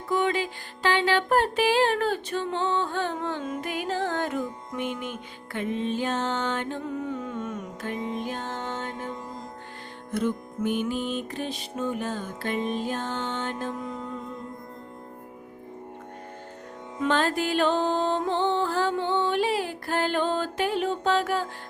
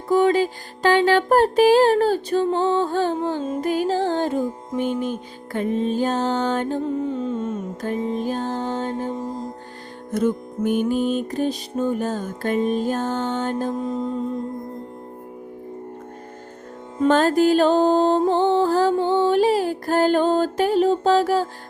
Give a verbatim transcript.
కుడి తన పతి అనుచు మోహముందిన రుక్మిణి కళ్యాణం కళ్యాణం రుక్మిణీ కృష్ణుల కళ్యాణం. మదిలో మోహము లేఖలో తెలుపగా